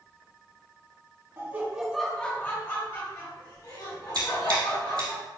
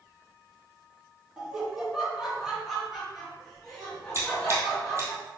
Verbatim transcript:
(no speech)